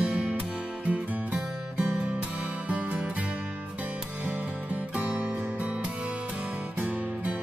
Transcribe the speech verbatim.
(no speech)